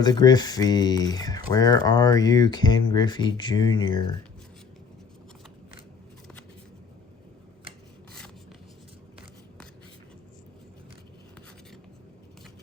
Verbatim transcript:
The Griffey. Where are you, Ken Griffey Junior?